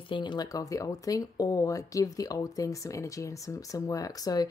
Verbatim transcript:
thing and let go of the old thing, or give the old thing some energy and some some work. So